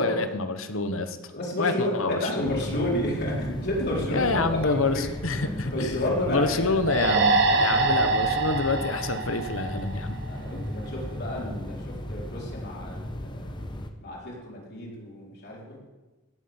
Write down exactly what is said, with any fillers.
وقعت مع برشلونة يا اسطى، بس وقعت برشلونه مع انت عشان برشلونة. برشلوني مش انت لا برشلوني يا عم برش... بس برضه يعني. برشلونة يا عم، يا عم لا، برشلونة دلوقتي أحسن فريق في العالم يا عم. انت شفت بقى ال- شفت بروسيا مع ال- مع اتلتيكو مدريد ومش عارف ايه.